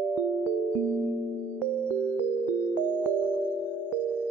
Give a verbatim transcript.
(no speech)